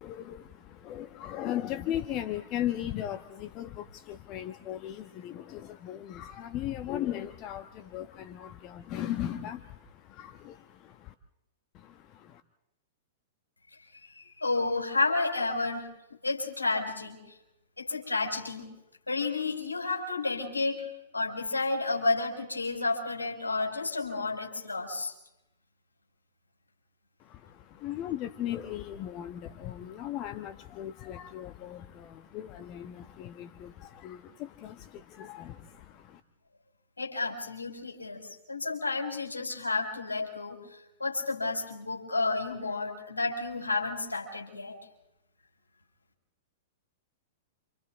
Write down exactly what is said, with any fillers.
Uh, definitely, and you can read uh, physical books to friends more easily, which is a bonus. Have you ever lent out a book and not gotten feedback? Oh, have I ever? It's a tragedy. It's a tragedy. Really, you have to dedicate or decide uh, whether to chase after it or just to mourn its loss. I have definitely warned. Um, now I'm much more selective about uh, who I lend my favorite books to. It's a trust exercise. It absolutely is. And sometimes you just have to let go. What's the best book uh, you bought that you haven't started yet?